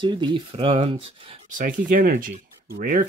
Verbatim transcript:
to the front. Psychic Energy, rare